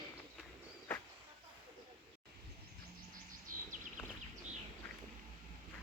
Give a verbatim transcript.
(no speech)